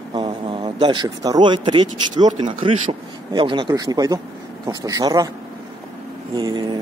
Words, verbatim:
Дальше второй, третий, четвертый на крышу. Я уже на крышу не пойду, потому что жара. И